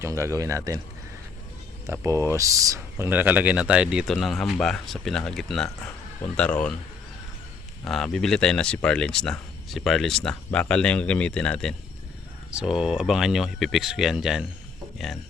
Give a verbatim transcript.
yung gagawin natin. Tapos pag nakalagay na tayo dito ng hamba sa pinakagitna punta roon, uh, bibili tayo na si parlins na si parlins na bakal na yung gagamitin natin. So abangan nyo, ipipix ko yan dyan. Yan.